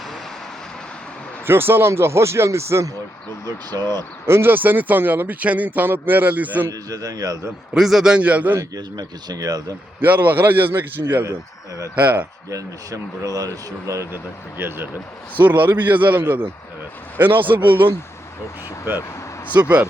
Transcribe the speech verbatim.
Köksal amca hoş gelmişsin. Hoş bulduk, sağ ol. Önce seni tanıyalım. Bir kendini tanıt, nerelisin? Ben Rize'den geldim. Rize'den geldin. Ben gezmek için geldim. Diyarbakır'a gezmek için geldin. Evet. evet. He. Gelmişim buraları, surları dedim bir gezelim. Surları bir gezelim evet. dedin. Evet. E nasıl evet. buldun? Çok süper. Süper.